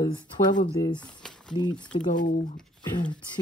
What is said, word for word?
twelve of this needs to go to